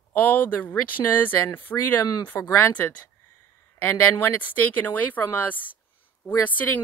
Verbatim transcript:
all the richness and freedom for granted. And then when it's taken away from us, we're sitting